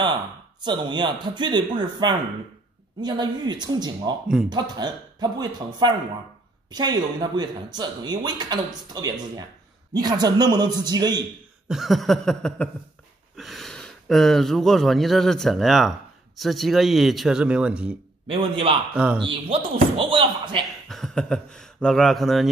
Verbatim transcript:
啊，这东西啊，它绝对不是反物。你像那鱼成精了，嗯，它吞，它不会吞反物啊。便宜的东西它不会吞，这东西我一看都特别值钱。你看这能不能值几个亿？呃，如果说你这是真的呀，值几个亿确实没问题。没问题吧？嗯，你我都说我要发财。老哥，可能你。